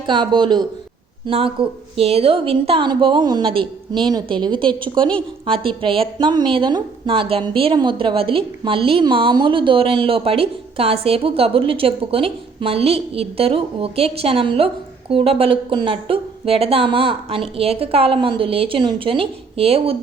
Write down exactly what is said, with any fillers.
కాబోలు. నాకు ఏదో వింత అనుభవం ఉన్నది. నేను తెలివి తెచ్చుకొని అతి ప్రయత్నం మీదను నా గంభీర ముద్ర వదిలి మళ్ళీ మామూలు ధోరణిలో పడి కాసేపు కబుర్లు చెప్పుకొని మళ్ళీ ఇద్దరూ ఒకే క్షణంలో కూడబలుక్కున్నట్టు వెడదామా అని ఏకకాలమందు లేచి నుంచొని ఏ